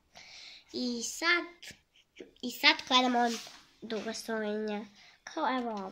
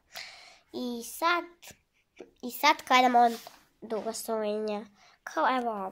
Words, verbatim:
I sad, i sad gledamo druga stvorenja. Kao evo